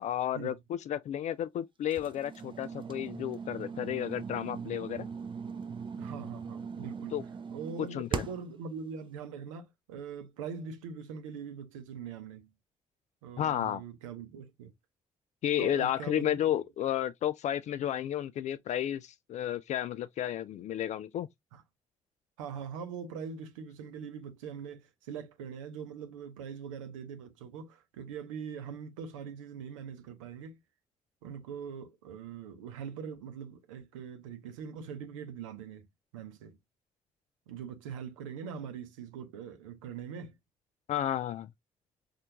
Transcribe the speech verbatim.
और हम्म। कुछ रख लेंगे, अगर कोई प्ले वगैरह छोटा सा कोई जो कर करे, अगर ड्रामा प्ले वगैरह, हाँ हाँ हाँ बिल्कुल। तो कुछ और उनका। एक और मतलब यार ध्यान रखना, प्राइज डिस्ट्रीब्यूशन के लिए भी बच्चे चुनने हैं हमने। हाँ, अ, क्या बोलते हैं उसको, कि टॉप क्या आखिरी में जो बोलते टॉप फाइव में जो आएंगे उनके लिए प्राइस क्या, मतलब क्या मिलेगा उनको। हैं। हाँ हाँ हाँ, वो प्राइज डिस्ट्रीब्यूशन के लिए भी बच्चे हमने सिलेक्ट करने हैं, जो मतलब प्राइज वगैरह दे दे बच्चों को, क्योंकि अभी हम तो सारी चीज नहीं मैनेज कर पाएंगे। उनको हेल्पर मतलब एक तरीके से उनको सर्टिफिकेट दिला देंगे मैम से, जो बच्चे हेल्प करेंगे ना हमारी इस चीज को अ, करने में। हाँ हाँ हाँ हाँ।